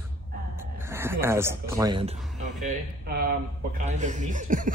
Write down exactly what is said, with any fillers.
Uh, As planned. Okay. Um, what kind of meat?